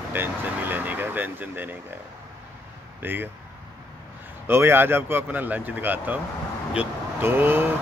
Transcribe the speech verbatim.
Tension नहीं लेने का, टेंशन देने का है, ठीक है। तो भाई आज आपको अपना लंच दिखाता हूँ, जो दो